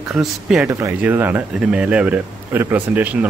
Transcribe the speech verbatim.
Crispy ആയിട്ട് fry ചെയ്തതാണ്. ഇതിന് മേലെ അവർ ഒരു പ്രസൻറ്റേഷൻ